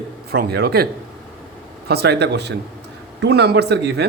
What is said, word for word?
from here. Okay, first write the question. Two numbers are given